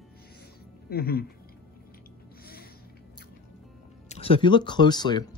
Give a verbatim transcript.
Mm-hmm. So if you look closely,